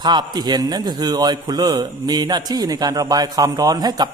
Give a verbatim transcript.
ภาพที่เห็นนั่นก็คือออยล์คูลเลอร์มีหน้าที่ในการระบายความร้อนให้กับ